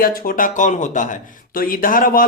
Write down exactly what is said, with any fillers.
या छोटा कौन होता है? तो इधर वाला